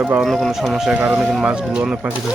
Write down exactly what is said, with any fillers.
বা অন্য কোনো সমস্যার কারণে কিন্তু মাছগুলো অনেক পাখি